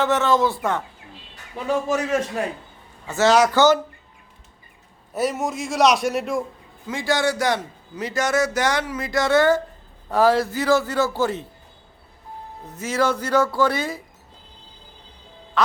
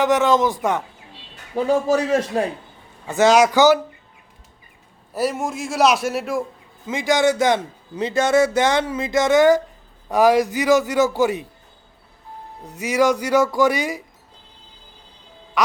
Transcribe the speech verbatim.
অবস্থা, কোনো পরিবেশ নাই। আচ্ছা এখন এই মুরগিগুলো আসেন একটু মিটারে দেন, মিটারে দেন, মিটারে জিরো জিরো করি, জিরো জিরো করি।